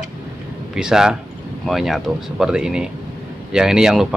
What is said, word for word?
bisa menyatu seperti ini. Yang ini yang lubang